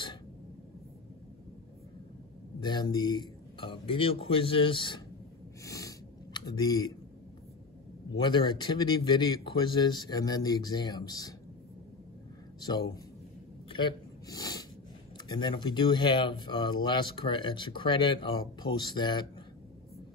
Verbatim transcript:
then the uh, video quizzes, the weather activity video quizzes, and then the exams. So, okay. And then if we do have uh, the last cre- extra credit, I'll post that